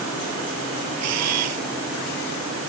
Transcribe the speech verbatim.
(no speech)